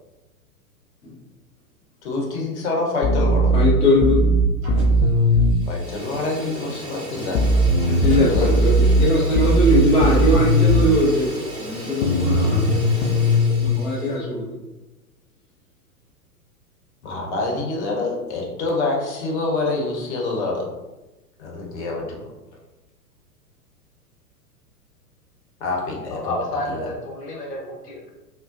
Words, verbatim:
two fifty-six ആണോ five twelve ആണോ? five twelve. five twelve ആണെങ്കിൽ പ്രശ്നമില്ല. ഇല്ല, ഈ പ്രശ്നങ്ങളൊന്നും ഇത് ബാക്കി വാങ്ങിച്ചൊരു നമ്മളായിട്ട് കാശ് കൊടുക്കും. അതായിരിക്കുന്നതാണ് ഏറ്റവും മാക്സിമം വരെ യൂസ് ചെയ്യുന്നതാണ് അത് ചെയ്യാൻ പറ്റും. ആ പിന്നെ